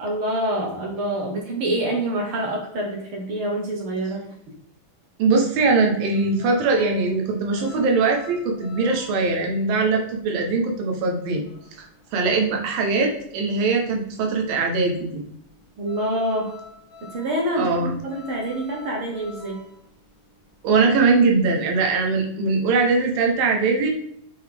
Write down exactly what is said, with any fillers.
الله الله، بتحبي ايه؟ انهي مرحلة اكتر بتحبيها وانتي صغيرة؟ بصي انا الفتره يعني اللي كنت بشوفه دلوقتي كنت كبيره شويه، لان ده على اللابتوب القديم كنت بفضيه. فلقيت بقى حاجات اللي هي كانت فتره اعدادي دي. الله. تصدقي انا اه. فترة اعدادي، تالتة اعدادي بالذات. وانا كمان جدا يعني، لا انا من من اولى اعدادي لثالثه اعدادي